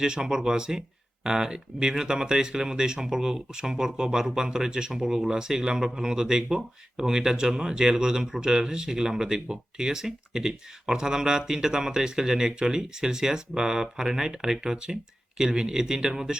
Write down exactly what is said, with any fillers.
যে সম্পর্ক আছে বিভিন্ন তাপমাত্রার স্কেলের মধ্যে এই সম্পর্ক সম্পর্ক বা রূপান্তরের যে সম্পর্কগুলো আছে এগুলো আমরা ভালো মতো দেখবো এবং এটার জন্য যে অ্যালগরিদম ফ্লোচার্ট আছে সেগুলো আমরা দেখবো। ঠিক আছে, এটাই অর্থাৎ আমরা তিনটা তাপমাত্রার স্কেল জানি অ্যাকচুয়ালি, সেলসিয়াস বা ফারেনহাইট, আরেকটা হচ্ছে কেলভিন। এই তিনটার মধ্যে